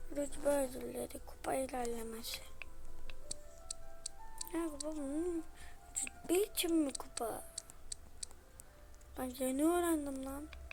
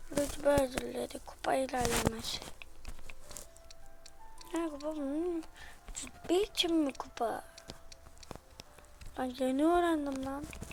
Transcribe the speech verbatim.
Rütbe ödülleri, kupa ilerlemesi. Ya kupa bunun rütbe için mi kupa? Ben yeni öğrendim lan.